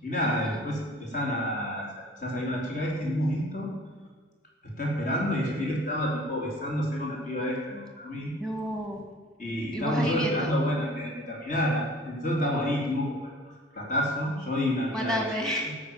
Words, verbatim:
Y nada, después empezaban a, empezaban a salir con la chica esta y en un momento estaba esperando y él estaba tipo besándose con la piba esta, con a mí. No. Y, y estábamos esperando, bueno, que terminara. Nosotros estábamos ahí, tipo, ratazo, yo y una amiga. Matame.